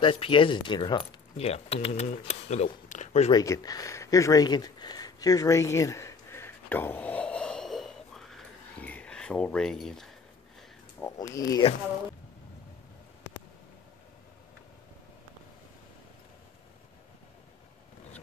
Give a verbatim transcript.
That's Piazza's dinner, huh? Yeah. Mm-hmm. Hello. Where's Reagan? Here's Reagan. Here's Reagan. Oh. Yeah. Old Reagan. Oh, yeah.